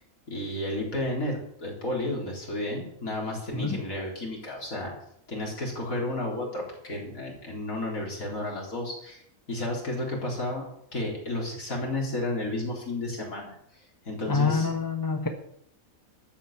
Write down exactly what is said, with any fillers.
Y el I P N, el poli donde estudié, nada más tenía Ujú. ingeniería bioquímica, o sea, tienes que escoger una u otra porque en, en una universidad no eran las dos. ¿Y sabes qué es lo que pasaba? Que los exámenes eran el mismo fin de semana. Entonces, Ah, ok.